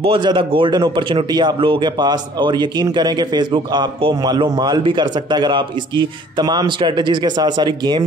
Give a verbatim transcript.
बहुत ज़्यादा golden opportunity है आप लोगों के पास और यकीन करें कि फेसबुक आपको मालो माल भी कर सकता है अगर आप इसकी तमाम स्ट्रेटजीज़ के साथ सारी गेम